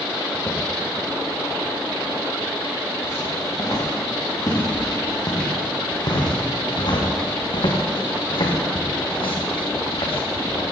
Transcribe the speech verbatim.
(no speech)